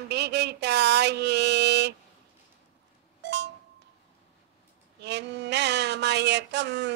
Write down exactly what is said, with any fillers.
அம்பிகை தாயே என்ன மயக்கம்